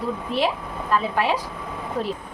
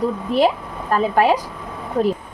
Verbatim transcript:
দুধ দিয়ে তালের পায়েস করি।